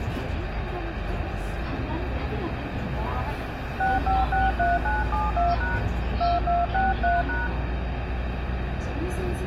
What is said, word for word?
(no speech)